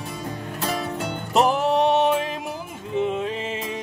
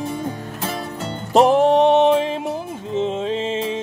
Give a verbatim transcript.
tôi